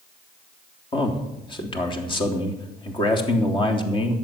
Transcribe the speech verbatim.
"Come," said Tarzan suddenly, and grasping the lion's mane,